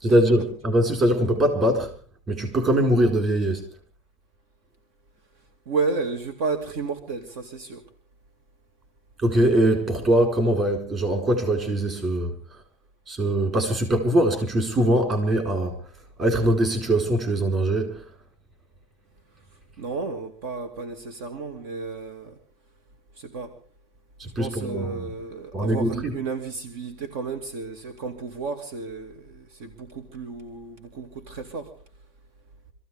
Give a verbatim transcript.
C'est-à-dire, invincible, c'est-à-dire qu'on peut pas te battre, mais tu peux quand même mourir de vieillesse. Ouais, je vais pas être immortel, ça c'est sûr. Ok, et pour toi, comment va être, genre, en quoi tu vas utiliser ce, ce, pas ce super pouvoir? Est-ce que tu es souvent amené à, à être dans des situations où tu es en danger? Non, pas, pas nécessairement, mais euh, je sais pas. C'est Je plus pense pour, euh, pour un avoir ego trip. une invisibilité quand même, c'est c'est- comme pouvoir, c'est c'est beaucoup plus, beaucoup, beaucoup très fort.